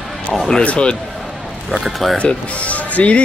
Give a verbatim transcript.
Oh, under its hood. Record player. It's a C D.